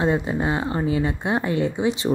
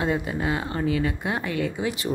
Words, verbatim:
അതേപോലെ തന്നെ ഓണിയനൊക്കെ അതിലേക്ക് വെച്ച്